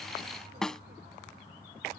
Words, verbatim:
(no speech)